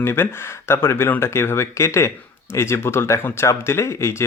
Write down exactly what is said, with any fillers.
নেবেন। তারপরে বেলুনটাকে এভাবে কেটে এই যে বোতলটা এখন চাপ দিলে এই যে